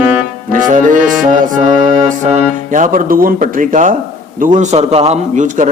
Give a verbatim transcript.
निसरे सा सा सा। यहाँ पर दुगुन पटरी का दुगुन स्वर का हम यूज कर